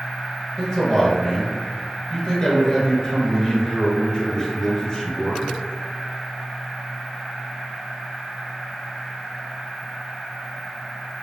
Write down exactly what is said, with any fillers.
That's a lot, man. You think I would have you tumbling in here over each other's heels if she were?